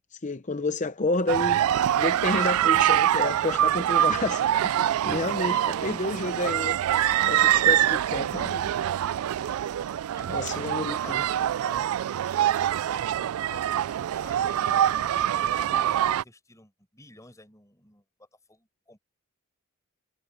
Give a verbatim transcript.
Que quando você acorda e vê que tem renda fixa, né? Que é apostar contra o Vasco. E realmente, perdeu o jogo ainda. Essa distância de tempo. Nossa, o americano. Investiram bilhões aí no, no Botafogo.